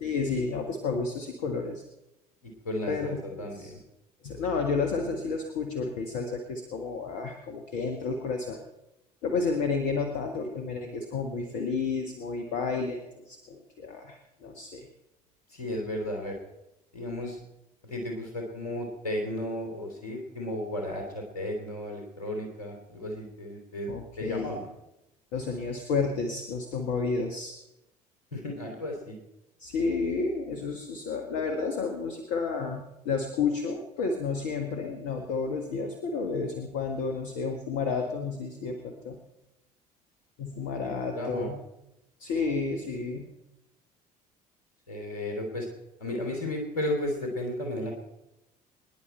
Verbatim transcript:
Sí, sí, no, pues para gustos y colores. Y con la Depende, salsa pues. también. O sea, no, yo la salsa sí la escucho porque hay salsa que es como, ah, como que entra al corazón. Pero pues el merengue no tanto, porque el merengue es como muy feliz, muy baile, entonces como que, ah, no sé. Sí, es verdad, a ver, digamos, ¿a ti te gusta como tecno o sí, como guaracha, tecno, electrónica, algo así te, te, Ok, te llama? los sonidos fuertes, los tumbaoídos. Algo así. Sí, eso es, o sea, la verdad, esa música la escucho, pues no siempre, no todos los días, pero de vez en cuando, no sé, un fumarato, no sé si de pronto, un Bacano. fumarato. Sí, sí, Severo, pues, a mí, a mí sí me, pero pues depende también de la